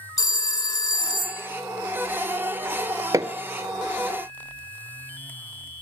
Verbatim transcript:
(no speech)